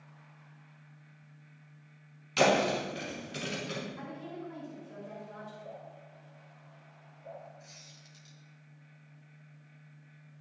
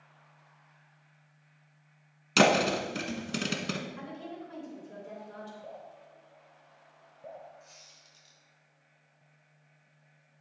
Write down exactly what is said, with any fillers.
I became acquainted with your death lodge.